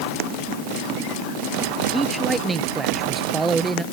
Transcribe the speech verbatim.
Each lightning flash was followed in